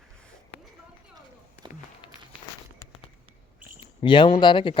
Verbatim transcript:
વ્યાહ હું તારે કે